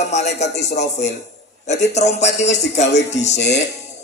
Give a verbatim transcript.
malaikat Israfil. Jadi trompet wis digawe dhisik,